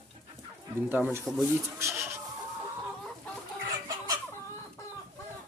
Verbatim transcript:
Бінтамочка боїться.